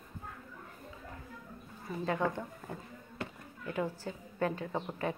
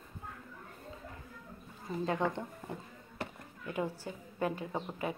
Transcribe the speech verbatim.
দেখাও তো, এটা হচ্ছে প্যান্টের কাপড়টা।